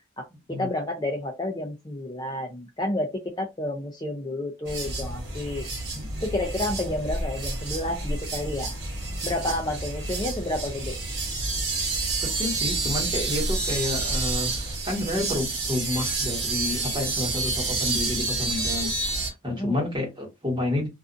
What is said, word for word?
Ak kita Mhm. berangkat dari hotel jam sembilan, kan berarti kita ke museum dulu tuh, Zonggakri. Itu kira-kira sampai jam berapa ya, jam sebelas gitu kali ya. Berapa lama tuh, museumnya seberapa gede? Kecil sih, cuman kayak dia tuh kayak, eee, kan sebenarnya peru rumah dari, apa ya, salah satu tokoh pendiri di Kota Medan. Nah, cuman Mhm. kayak, eee, rumah ini